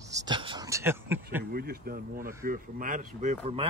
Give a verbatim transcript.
stuff I'm telling you. See, we just done one up here for Madisonville for Madison.